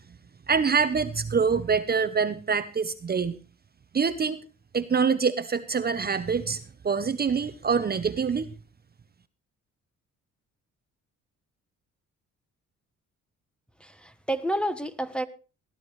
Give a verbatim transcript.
And habits grow better when practiced daily. Do you think technology affects our habits positively or negatively? Technology affects